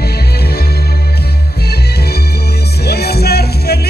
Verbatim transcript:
Voy a ser feliz.